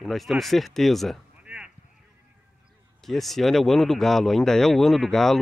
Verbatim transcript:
E nós temos certeza que esse ano é o ano do galo, ainda é o ano do galo.